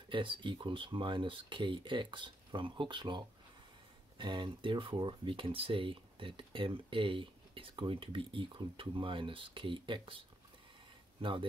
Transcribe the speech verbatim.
s equals minus kx from Hooke's law, and therefore we can say that M A is going to be equal to minus kx. Now